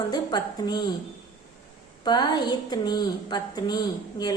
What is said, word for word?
வந்து பத்னி, ப இத்னி பத்னி.